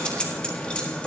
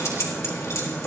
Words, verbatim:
(no speech)